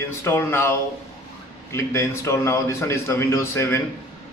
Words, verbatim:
Install now. Click the install now. This one is the Windows seven.